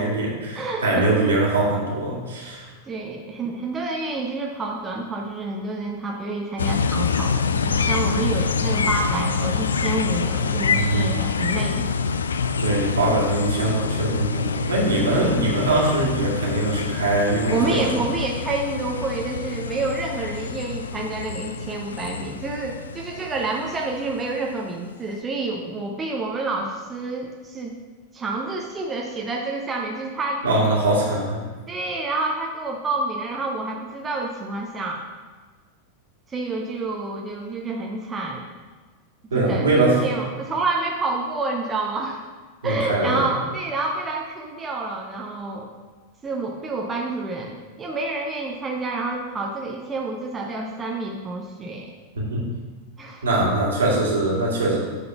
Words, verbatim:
也还没有别人好很多。对，很很多人愿意就是跑短跑，就是很多人他不愿意参加长跑。像我们有那个八百和一千五，真的是很累。对，八百到一千五确实很多。那你们你们当时也肯定是开运我们也我动会。们也开运动会，但是没有任何人愿意参加那个一千五百米，就是就是这个栏目下面就是没有任何名字，所以我被我们老师是强制性的写在这个下面，就是他啊，好惨。对，然后他给我报名了，然后我还不知道的情况下，所以我就就就是很惨，真的对，为了一千我从来没跑过，你知道吗？你然开后对，然后被他坑掉了，然后是我被我班主任，因为没人愿意参加，然后跑这个一千五至少都要三名同学。嗯哼，那那确实是，那确实。